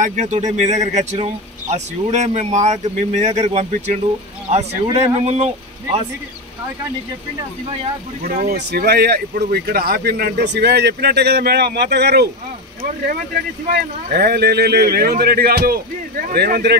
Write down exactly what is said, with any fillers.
ఆజ్ఞతోటే మీ దగ్గరికి వచ్చినాం. ఆ శివుడే మేము మేము మీ దగ్గరికి పంపించిండు. ఆ శివుడే మిమ్మల్ని ఇప్పుడు శివయ్య ఇప్పుడు ఇక్కడ ఆపిందంటే శివయ్య చెప్పినట్టే కదా మేడం మాత గారు. ఏ లేదు రేవంత్ రెడ్డి కాదు, రేవంత్ రెడ్డి